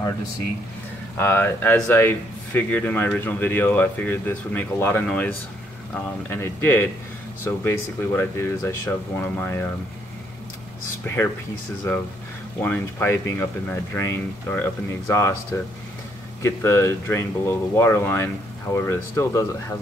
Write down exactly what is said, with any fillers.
hard to see. Uh, as I figured in my original video, I figured this would make a lot of noise, um, and it did. So basically what I did is I shoved one of my um, spare pieces of one inch piping up in that drain, or up in the exhaust, to get the drain below the water line. However, it still doesn't has